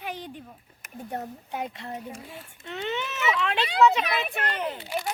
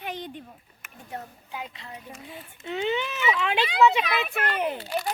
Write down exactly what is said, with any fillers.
খাইয়ে দিব, একদম তার খাওয়া দিব। অনেক মজা হয়েছে।